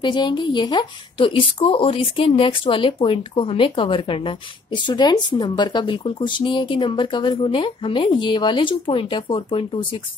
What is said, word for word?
पे जाएंगे, ये है, तो इसको और इसके नेक्स्ट वाले पॉइंट को हमें कवर करना है। स्टूडेंट्स नंबर का बिल्कुल कुछ नहीं है कि नंबर कवर होने हैं, हमें ये वाले जो पॉइंट है फोर पॉइंट टू सिक्स